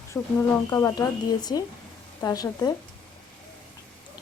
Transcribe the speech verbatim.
শুকনো লঙ্কা বাটা দিয়েছি, তার সাথে